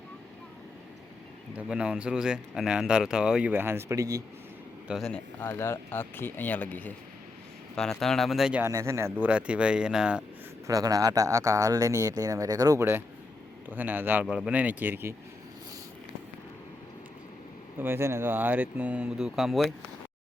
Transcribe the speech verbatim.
તો બનાવવાનું શરૂ છે અને અંધારું થવા આવ્યું ભાઈ, હાંસ પડી ગઈ તો છે ને આ ઝાડ આખી અહીંયા લગી છે. તો આના તરણા બંધાઈ જાય અને છે ને દોરાથી ભાઈ એના થોડા ઘણા આટા આકા હાલે નહીં એટલે એના માટે કરવું પડે. તો છે ને આ ઝાડ બાળ બનાવી નાખીએ હરખી. તો ભાઈ છે ને તો આ રીતનું બધું કામ હોય.